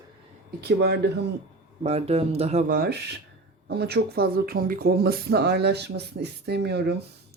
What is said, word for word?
İki bardağım, bardağım daha var. Ama çok fazla tombik olmasını, ağırlaşmasını istemiyorum.